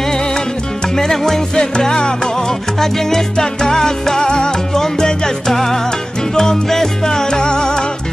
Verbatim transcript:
Me dejó encerrado aquí en esta casa. ¿Dónde ella está? ¿Dónde estará?